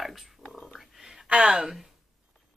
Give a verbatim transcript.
dogs. Um,